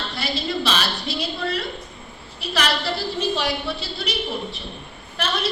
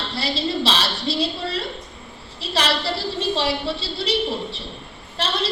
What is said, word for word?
মাথায় যেন বাজ ভেঙে পড়লো। এই কাজটা তো তুমি কয়েক বছর ধরেই করছো, তাহলে